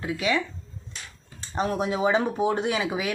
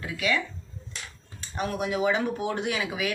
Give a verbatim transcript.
இருக்கேன். அவங்க கொஞ்சம் உடம்பு போடுது எனக்கு வே